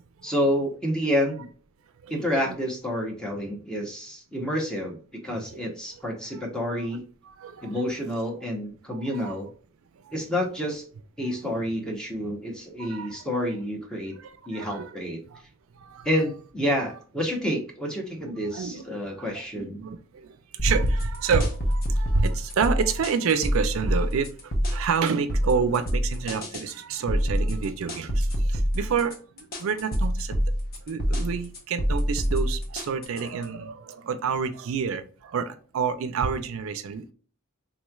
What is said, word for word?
So, in the end, interactive storytelling is immersive because it's participatory, emotional, and communal. It's not just a story you consume, it's a story you create, you help create. And yeah, what's your take? What's your take on this uh, question? Sure. So it's uh, it's very interesting question though. It how make or what makes interactive s- storytelling in video games. Before we're not noticed that we, we can't notice those storytelling in on our year or or in our generation.